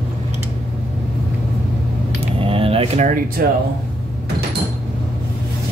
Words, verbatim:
And I can already tell